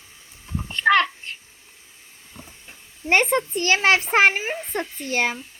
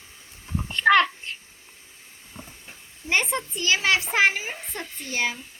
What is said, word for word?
At. Ne satayım? Efsanemi mi satayım?